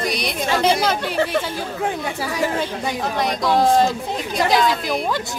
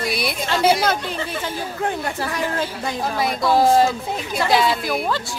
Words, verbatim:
And then now, English, and you're growing at a high rate by oh my God. Thank you, so guys, if you're watching.